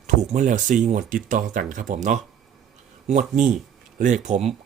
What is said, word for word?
ถูกมาแล้วสี่งวดติดต่อกันครับผมเนาะงวดนี้เลขผม